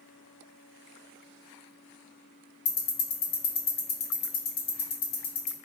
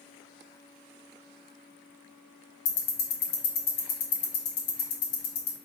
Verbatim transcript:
(no speech)